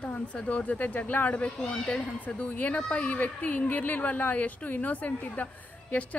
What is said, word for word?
ಅನ್ಸೋದು, ಅವ್ರ ಜೊತೆ ಜಗಳ ಆಡಬೇಕು ಅಂತೇಳಿ ಅನ್ಸೋದು. ಏನಪ್ಪ ಈ ವ್ಯಕ್ತಿ ಹಿಂಗಿರ್ಲಿಲ್ವಲ್ಲ, ಎಷ್ಟು ಇನ್ನೋಸೆಂಟ್ ಇದ್ದ, ಎಷ್ಟು